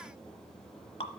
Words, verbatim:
(no speech)